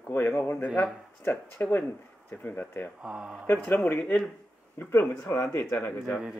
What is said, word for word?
그거 영화 보는 데가 네. 진짜 최고인 제품 같아요. 아... 그럼 지난번에 일 육백을 먼저 사면 안 돼 있잖아요, 그죠? 네네네.